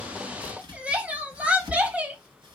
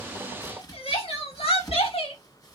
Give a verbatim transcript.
(no speech)